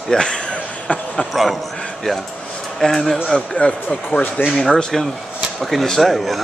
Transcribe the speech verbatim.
Yeah. Probably. Yeah. And, uh, of, of course, Damien Erskine, what can you say? You know?